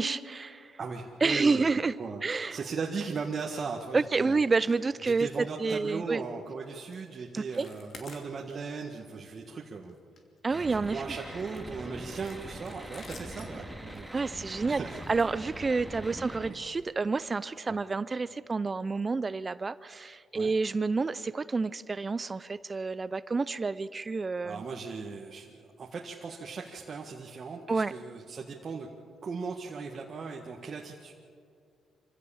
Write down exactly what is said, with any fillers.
Ah oui, oui, oui, oui, ouais. C'est c'est la vie qui m'a amené à ça, tu vois? OK, oui, J'étais, oui, heu, bah, je me doute que j'étais ça vendeur de t'est tableaux ouais. en Corée du Sud, j'ai été, OK. heu, vendeur de madeleines, j'ai enfin, j'ai fait des trucs, heu, Ah oui, tu en prends un effet. chapeau, ton magicien, tu sors: «Ouais, tu as fait ça? Ouais». Ouais, c'est génial. Alors, vu que tu as bossé en Corée du Sud, heu, moi, c'est un truc, ça Ouais, m'avait intéressé pendant un moment d'aller là-bas ouais. et je me demande, c'est quoi ton expérience, en fait, heu, là-bas? Comment tu l'as vécu, heu? Alors moi, j'ai je en fait, je pense que chaque expérience est différente Ouais, puisque ça dépend de comment tu arrives là-bas et dans quelle attitude